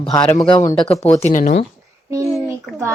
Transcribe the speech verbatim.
భారముగా ఉండకపోతినను